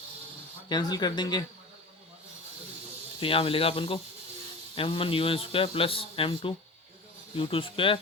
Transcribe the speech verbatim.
cancel कर देंगे तो यहाँ मिलेगा अपन को M one you N square plus M to you to square